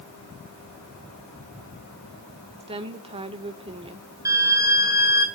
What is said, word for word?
Them the card of opinion.